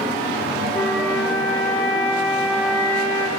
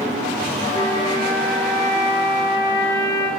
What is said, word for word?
(no speech)